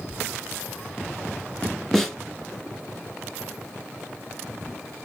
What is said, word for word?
(no speech)